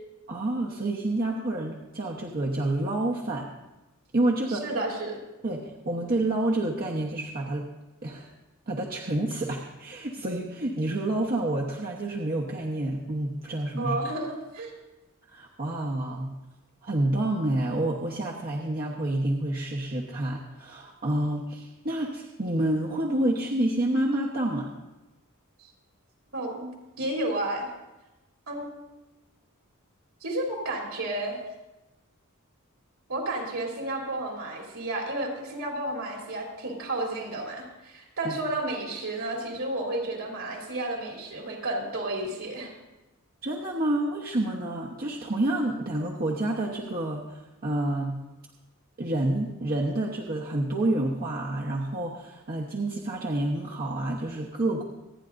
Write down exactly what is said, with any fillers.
哦，所以新加坡人叫这个叫捞饭，因为这个是的，是。对，我们对捞这个概念就是把它把它盛起来，所以你说捞饭，我突然就是没有概念，嗯，不知道是不是？哦，哇，很棒哎！我我下次来新加坡一定会试试看。嗯、那你们会不会去那些妈妈档啊？哦，也有啊。嗯，其实我感觉，我感觉新加坡和马来西亚，因为新加坡和马来西亚挺靠近的嘛。但说到美食呢，其实我会觉得马来西亚的美食会更多一些。真的吗？为什么呢？就是同样两个国家的这个呃人人的这个很多元化啊，然后呃经济发展也很好啊，就是各